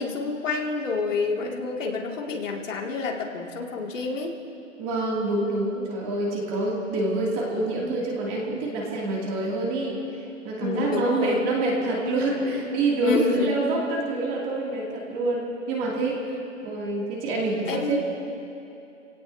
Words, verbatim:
xung quanh rồi mọi thứ cảnh vật nó không bị nhàm chán như là tập ở trong phòng gym ấy. Vâng, đúng, đúng. Trời ơi, chỉ có điều hơi sợ ô nhiễm thôi chứ còn em cũng thích đạp xe ngoài trời hơn ấy. Mà cảm giác Đúng nó mệt, rồi. nó mệt thật luôn. Đi đường leo dốc các thứ là thôi mệt thật luôn. Nhưng mà thế ôi, thế chị em mình phải sắp Em xếp